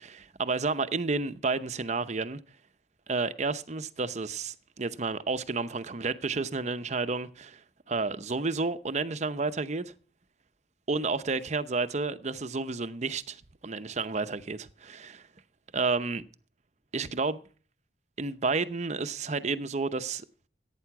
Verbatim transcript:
Aber sag mal, in den beiden Szenarien, äh, erstens, dass es jetzt mal ausgenommen von komplett beschissenen Entscheidungen äh, sowieso unendlich lang weitergeht. Und auf der Kehrtseite, dass es sowieso nicht unendlich lang weitergeht. Ähm, Ich glaube, in beiden ist es halt eben so, dass